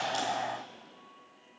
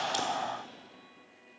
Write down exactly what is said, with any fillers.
(no speech)